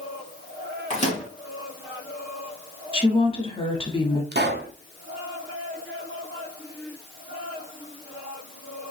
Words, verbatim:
She wanted her to be more